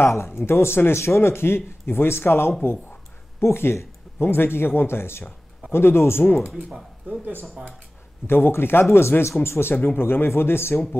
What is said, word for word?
Então eu seleciono aqui e vou escalar um pouco. Por quê? Vamos ver o que, que acontece. Ó. Quando eu dou zoom, ó, tanto essa parte. Então eu vou clicar duas vezes como se fosse abrir um programa e vou descer um pouco.